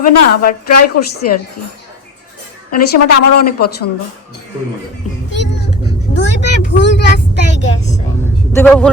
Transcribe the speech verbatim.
হবে না, আবার ট্রাই করছি আর কি, কারণ এই সময়টা আমারও অনেক পছন্দ। দুইবার ভুল রাস্তায় গেছে, দুইবার ভুল